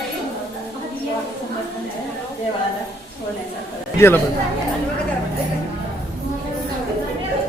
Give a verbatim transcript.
देवाला सोन्याचा